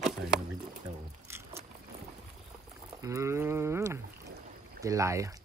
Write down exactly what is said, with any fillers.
ใส่มันเป็นโตอืมเป็นไร